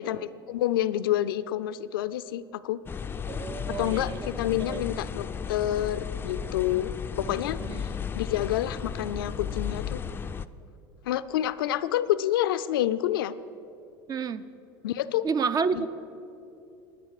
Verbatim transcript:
vitamin umum yang dijual di e-commerce itu aja sih aku. Atau enggak vitaminnya minta dokter gitu. Pokoknya dijagalah makannya kucingnya tuh. Punya punya aku kan kucingnya ras Maine Coon ya. Hmm. Dia tuh Ini mahal itu.